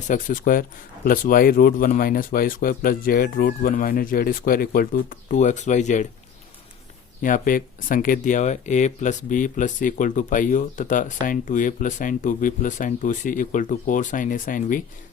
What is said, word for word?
X square plus Y root one minus Y square plus Z root one minus Z square equal to to x Y Z. यहाँ पे एक संकेत दिया हुआ है ए plus B plus C equal to पाई हो तथा sign to A plus sign to be plus sign to C equal to four sine A sine B